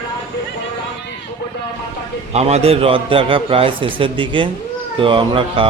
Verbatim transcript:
আমাদের রথ দেখা প্রায় শেষের দিকে, তো আমরা